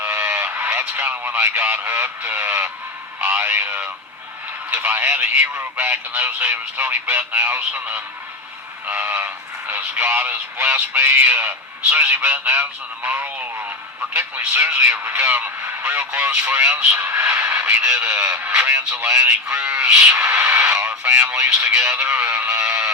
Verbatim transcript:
Uh, that's kind of when I got hooked. Uh, I, uh, if I had a hero back in those days, it was Tony Bettenhausen, and uh, as God has blessed me, uh, Susie Bettenhausen and Merle, particularly Susie, have become real close friends. We did a transatlantic cruise, our families together, and uh,